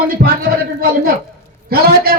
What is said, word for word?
పాటలు పాడేటువంటి వాళ్ళు ఉన్నారు. కళాకారులు